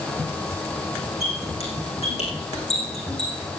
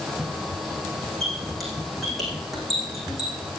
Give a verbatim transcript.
(no speech)